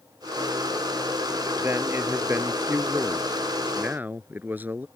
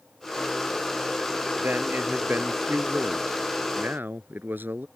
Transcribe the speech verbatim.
Then it had been a few words. Now it was a